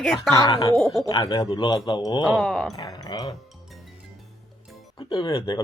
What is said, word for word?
겠다고. 아, 내가 놀러 갔다고? 어. 아, 그때 왜 내가